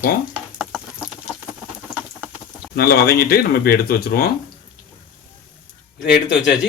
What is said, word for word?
நல்லா வதங்கிட்டு நம்ம இப்போ எடுத்து வச்சுருவோம். இதை எடுத்து வச்சாச்சு.